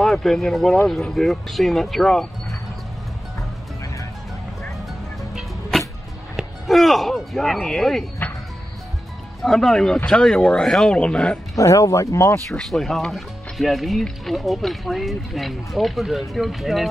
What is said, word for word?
My opinion of what I was going to do, seeing that drop. Oh, golly. I'm not even going to tell you where I held on that. I held like monstrously high. Yeah, these open flames and open, and then